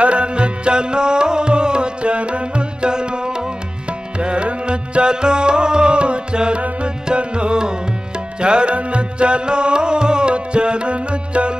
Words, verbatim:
चरण चलो चरण चलो चरण चलो चरण चलो चरण चलो चरण चलो।